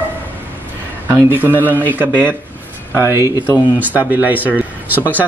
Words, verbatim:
Ang hindi ko na lang ikabit ay itong stabilizer. So pag